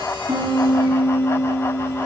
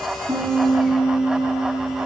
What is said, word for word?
(no speech)